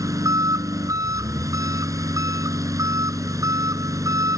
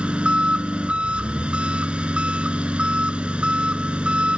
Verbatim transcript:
(no speech)